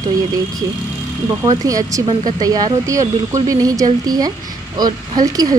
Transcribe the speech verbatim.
तो ये देखिए बहुत ही अच्छी बनकर तैयार होती है और बिल्कुल भी नहीं जलती है और हल्की हल्की